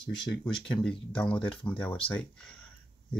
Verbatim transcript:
which, which can be downloaded from their website.